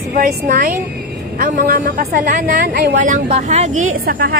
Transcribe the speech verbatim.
Verse nine, ang mga makasalanan ay walang bahagi sa kaharian